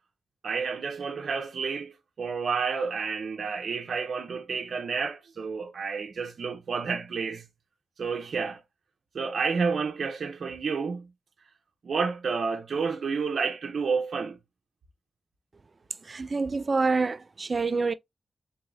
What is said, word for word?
I have just want to have sleep for a while, and uh, if I want to take a nap, so I just look for that place. So yeah. So I have one question for you. What uh, chores do you like to do often? Thank you for sharing your